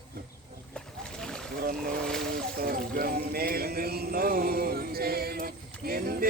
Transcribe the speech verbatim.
തുറന്നു സ്വർഗം മേൽ നിന്നു എന്റെ